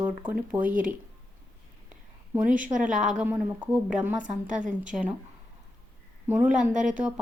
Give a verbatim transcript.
తోడ్కొని పోయిరి. మునీశ్వరుల ఆగమనముకు బ్రహ్మ సంతసించెను. మునులందరితో